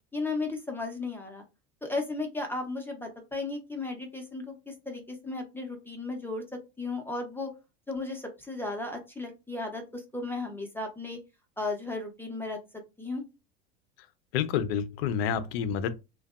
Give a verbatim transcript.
ये ना मेरी समझ नहीं आ रहा। तो ऐसे में क्या आप मुझे बता पाएँगे कि मेडिटेशन को किस तरीके से मैं अपने रूटीन में जोड़ सकती हूँ, और वो जो मुझे सबसे ज़्यादा अच्छी लगती है आदत, उसको मैं हमेशा अपने अ, जो है रूटीन में रख सकती हूँ? बिल्कुल, बिल्कुल, मैं आपकी मदद